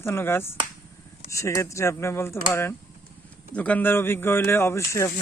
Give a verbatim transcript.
গাছ, সেক্ষেত্রে আপনি বলতে পারেন। দোকানদার অভিজ্ঞ হইলে অবশ্যই আপনি